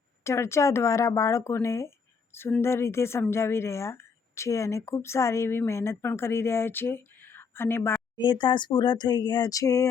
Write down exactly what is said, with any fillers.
ચર્ચા દ્વારા બાળકોને સુંદર રીતે સમજાવી રહ્યા છે અને ખૂબ સારી એવી મહેનત પણ કરી રહ્યા છે અને બે તાસ પૂરા થઈ ગયા છે.